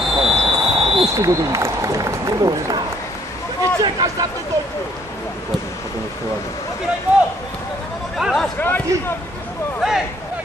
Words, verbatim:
No z tego do nich. Nie było. Nie czekasz na ten dołku! Potem jeszcze ładnie.